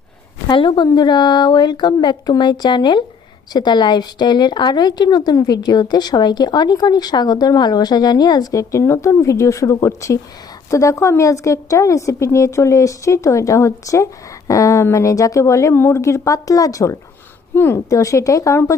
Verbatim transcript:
Hello বন্ধুরা, welcome back to my channel Shweta লাইফস্টাইলের আরও একটি নতুন ভিডিওতে সবাইকে অনেক অনেক স্বাগত আর ভালোবাসা জানিয়ে আজকে একটি নতুন ভিডিও শুরু করছি। তো দেখো, আমি আজকে একটা রেসিপি নিয়ে চলে এসেছি। তো এটা হচ্ছে মানে যাকে বলে মুরগির পাতলা ঝোল। হুম তো সেটাই, কারণ